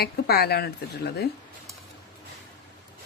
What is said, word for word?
പാലാണ് എടുത്തിട്ടുള്ളത്.